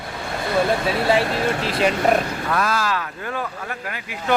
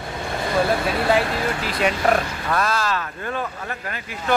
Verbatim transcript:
અલગ ઘણી લાવી દીધું ટી સેન્ટર. હા જોઈ લો, અલગ ઘણી ટી સ્ટોલ.